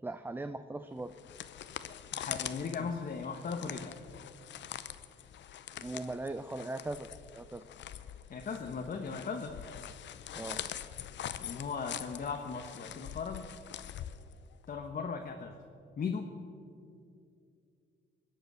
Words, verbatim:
لا حاليا ما احترفش بره. يعني رجع مصر تاني، ما احترف ورجع وما لاقي خلاص. اعتذر اعتذر اعتذر ما تقولش اعتذر. اه ان هو كان بيلعب في مصر وبعد كده خرج احترف بره وبعد كده اعتذر. ميدو